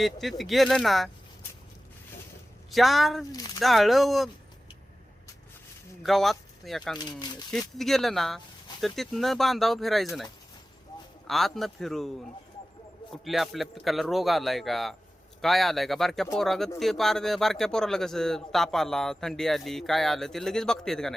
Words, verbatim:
शेतीत गेलं ना, चार डाळ गावात एका शेतीत गेलं ना तर तिथनं बांधावं फिरायचं नाही. आतनं फिरून कुठल्या आपल्या पिकाला रोग आलाय का, काय आलाय का, बारक्या पोरागत ते पार बारक्या पोराला कसं ताप आला, थंडी आली, काय आलं ते लगेच बघतेत का नाही.